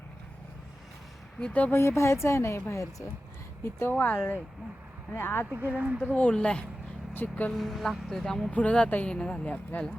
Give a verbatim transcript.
इथं हे बाहेरचं आहे ना, हे बाहेरचं इथं वाळलं आहे आणि आत गेल्यानंतर ओललं आहे, चिखल लागतोय, त्यामुळे पुढे जाता येणं झाले आपल्याला.